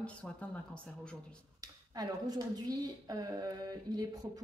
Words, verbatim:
qui sont atteintes d'un cancer aujourd'hui? Alors aujourd'hui, euh, il est proposé